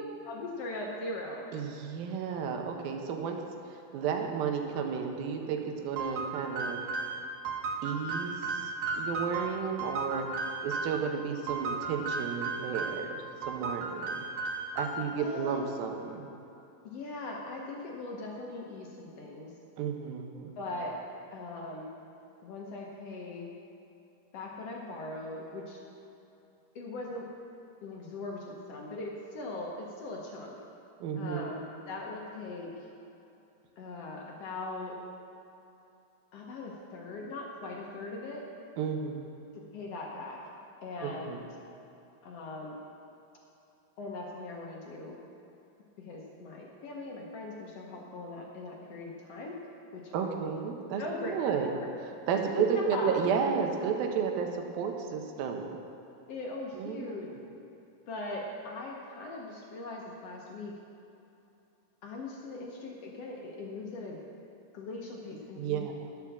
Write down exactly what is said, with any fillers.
probably start at zero. Yeah, okay. So once that money come in, do you think it's gonna kind of ease your worrying, or is still gonna be some tension there, some worrying after you get the lump sum? Yeah, I think it will definitely ease some things, Mm-hmm. but um, once I pay back what I borrowed, which it wasn't an exorbitant sum, but it's still it's still a chunk. Mm-hmm. Um, that will take uh, about about a third, not quite a third of it, Mm-hmm. to pay that back, Okay. and um, and that's something I want to do because my family and my friends were so helpful in that in that period of time, which I'm Okay, that's so grateful good. for. That's good that you had Yeah, that. Yeah, it's good that you had that support system. it, oh, huge. Mhm. But I kind of just realized this last week, I'm just in the industry again. It, it moves at a glacial pace, and we Yeah.